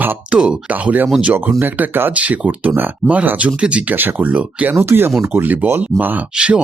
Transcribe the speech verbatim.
ভাবতো তাহলে এমন জঘন্য একটা কাজ সে করতো না। মা রাজনকে জিজ্ঞাসা করলো, কেন তুই এমন করলি বল? মা, সে